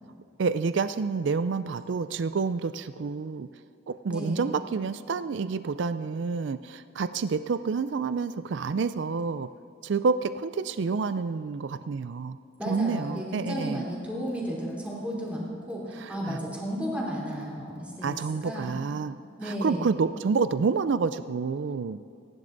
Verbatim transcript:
예. 얘기하시는 내용만 봐도 즐거움도 주고 꼭 뭐 네. 인정받기 위한 수단이기보다는 같이 네트워크 형성하면서 그 안에서 즐겁게 콘텐츠를 이용하는 것 같네요. 맞아요. 그게 좋네요. 굉장히 예예예. 많이 도움이 되더라고요. 정보도 많고 아 아. 맞아. 정보가 많아요 아 에스엔에스가. 정보가. 그럼 그 네. 너 정보가 너무 많아 가지고